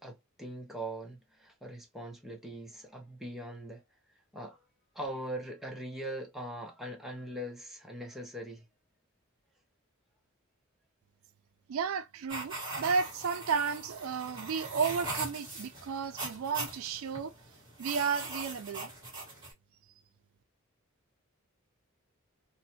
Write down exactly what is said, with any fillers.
uh, think on responsibilities uh, beyond uh, our real uh, un- unless necessary. Yeah, true. But sometimes uh, we overcommit because we want to show we are reliable.